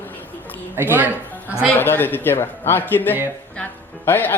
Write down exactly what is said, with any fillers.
ไอ้เกมเอาสิเราเดี๋ยวติดเกมอ่ะอ่ะกินดิจัดเฮ้ย